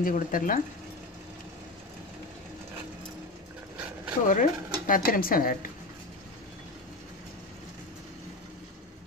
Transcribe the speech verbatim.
செஞ்சு கொடுத்துடலாம். ஒரு பத்து நிமிஷம் வேகட்டும்.